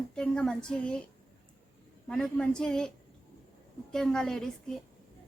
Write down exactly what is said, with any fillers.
ముఖ్యంగా మంచిది, మనకు మంచిది, ముఖ్యంగా లేడీస్కి.